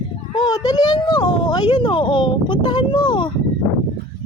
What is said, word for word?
Oh, dalihan mo. Oh, ayun oh, oh. Puntahan mo.